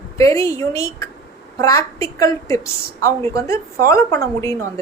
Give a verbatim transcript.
very unique practical tips அவங்களுக்கு வந்து follow பண்ண முடியும்னு வந்து